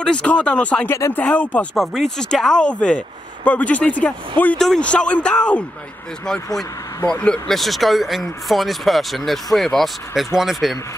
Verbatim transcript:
Put this car down or something, get them to help us, bruv. We need to just get out of it. Bro, we just need to get... What are you doing? Shout him down! Mate, there's no point... Right, look, let's just go and find this person. There's three of us. There's one of him.